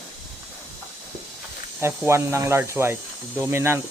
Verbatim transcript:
F one ng large white, dominant.